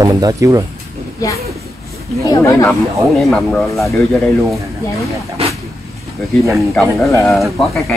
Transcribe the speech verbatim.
mình đã chiếu rồi. Dạ. Ổ nảy mầm, ổ nảy mầm rồi là đưa cho đây luôn. Dạ đúng rồi. Rồi khi mình trồng đó là có cái cây